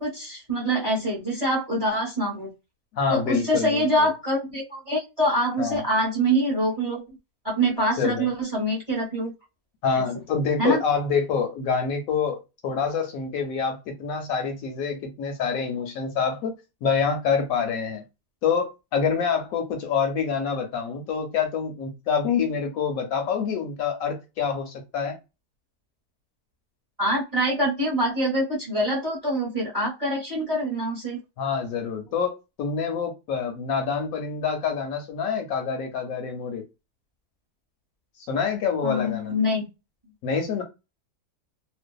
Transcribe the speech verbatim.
कुछ मतलब ऐसे जिससे आप उदास ना हो। तो हाँ उससे बिल्कुल सही है जो बिल्कुल। आप कल देखोगे तो आप उसे हाँ आज में ही रोक लो, अपने पास रख चलो। लो, समेट के रख लो। हाँ ऐसे, तो है देखो, ना। आप देखो गाने को थोड़ा सा सुन के भी आप कितना सारी चीजें, कितने सारे इमोशंस आप बयां कर पा रहे हैं। तो अगर मैं आपको कुछ और भी गाना बताऊं तो क्या तुम उनका भी मेरे को बता पाओगी, उनका अर्थ क्या हो सकता है? हाँ ट्राई करती हूँ, बाकी अगर कुछ गलत हो तो फिर आप करेक्शन कर देना उसे। हाँ जरूर। तो तुमने वो प- नादान परिंदा का गाना सुना है, कागारे कागारे मोरे? सुना है क्या वो वाला हाँ, गाना? नहीं। नहीं सुना?